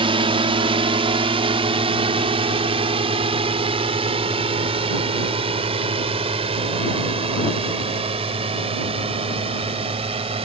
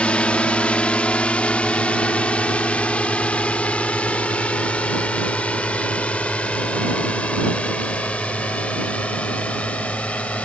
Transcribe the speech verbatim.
(no speech)